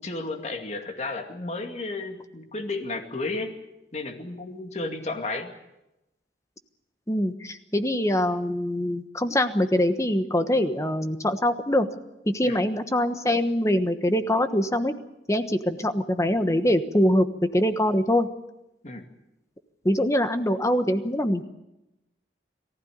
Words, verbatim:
chưa luôn, tại vì thật ra là cũng mới ờ, quyết định là cưới ấy, nên là cũng cũng chưa đi chọn váy. Ừ. Thế thì ờ, không sao, mấy cái đấy thì có thể ờ, chọn sau cũng được. Thì khi mà em đã cho anh xem về mấy cái decor các thứ xong ấy, thì anh chỉ cần chọn một cái váy nào đấy để phù hợp với cái decor đấy thôi. Ừ. Ví dụ như là ăn đồ Âu thì em nghĩ là mình